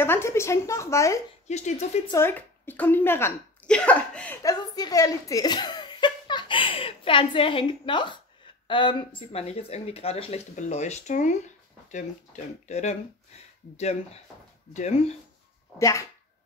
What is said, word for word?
Der Wandteppich hängt noch, weil hier steht so viel Zeug, ich komme nicht mehr ran. Ja, das ist die Realität. Fernseher hängt noch. Ähm, sieht man nicht, jetzt irgendwie gerade schlechte Beleuchtung. Dim, dim, dim, dim, dim. Da.